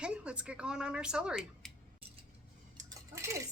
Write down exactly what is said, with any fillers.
Okay, let's get going on our celery. Okay.